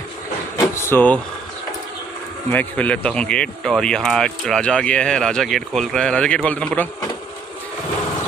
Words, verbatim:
सो so, मैं खोल लेता हूँ गेट और यहाँ राजा आ गया है। राजा गेट खोल रहा है। राजा गेट खोल देना पूरा।